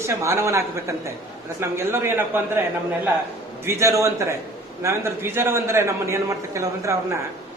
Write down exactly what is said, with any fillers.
ಮಾನವನಾಗಬೇಕಂತೆ. ನಮ್ಗೆಲ್ಲರೂ ಏನಪ್ಪಾ ಅಂದ್ರೆ ನಮ್ಮನ್ನೆಲ್ಲ ದ್ವಿಜರು ಅಂತಾರೆ. ನಾವೇಂದ್ರೆ ದ್ವಿಜರು ಅಂದ್ರೆ ನಮ್ಮನ್ನ ಏನ್ ಮಾಡ್ತಾರೆ ಕೆಲವರು ಅಂದ್ರೆ ಅವ್ರನ್ನ